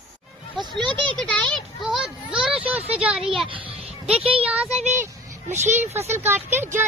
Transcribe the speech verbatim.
फसलों की कटाई बहुत जोरों शोर से जा रही है। देखिए यहाँ से भी मशीन फसल काट के जा